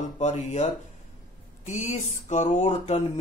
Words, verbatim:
per year तीस crore ton